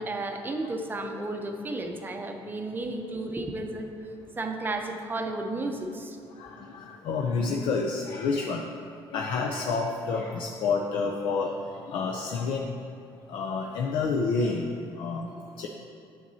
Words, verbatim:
uh, into some older films. I have been meaning to revisit some classic Hollywood musicals. Oh, musicals. Which one? I have soft uh, spot uh, for uh, singing uh, in the rain. Uh, check.